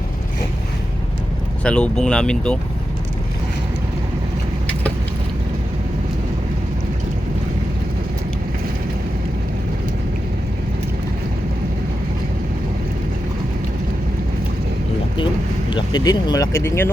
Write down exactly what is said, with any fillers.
Sa lubong namin to. Laki, laki din, malaki din yun.